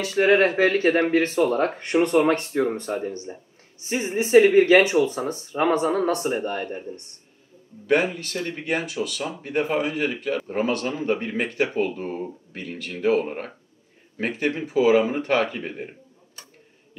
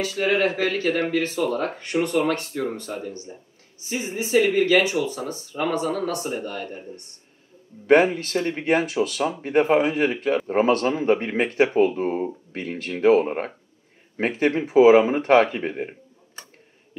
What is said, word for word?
Gençlere rehberlik eden birisi olarak şunu sormak istiyorum müsaadenizle. Siz liseli bir genç olsanız Ramazan'ı nasıl eda ederdiniz? Ben liseli bir genç olsam bir defa öncelikle Ramazan'ın da bir mektep olduğu bilincinde olarak mektebin programını takip ederim.